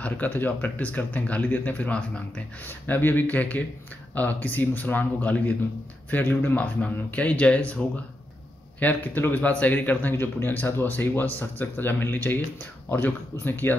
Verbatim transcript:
हरकत है जो आप प्रैक्टिस करते हैं, गाली देते हैं फिर माफ़ी मांगते हैं। मैं अभी अभी कह के आ, किसी मुसलमान को गाली दे दूँ फिर अगली वीडियो में माफ़ी मांग लूँ, क्या ये जायज़ होगा? खैर कितने लोग इस बात से एग्री करते हैं कि जो पुनिया के साथ हुआ सही हुआ, सख्त सख्त सजा मिलनी चाहिए और जो उसने किया